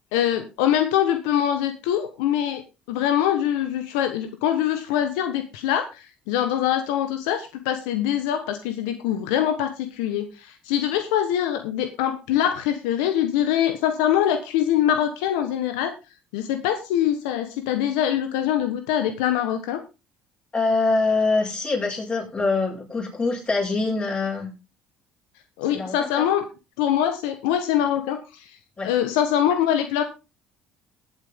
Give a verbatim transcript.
Heu, en même temps, je peux manger tout, mais vraiment je je choi je quand je veux choisir des plats, genre dans un restaurant tout ça, je peux passer des heures parce que j'ai des goûts vraiment particuliers. Si je devais choisir des un plat préféré, je dirais sincèrement la cuisine marocaine en général. Je sais pas si ça si tu as déjà eu l'occasion de goûter à des plats marocains? Euh, si, bah, je sais, euh, couscous, tagine, euh, c'est Oui, marocain ça? sincèrement, pour moi, c'est ouais, c'est marocain. Ouais. Heu, sincèrement, moi, les plats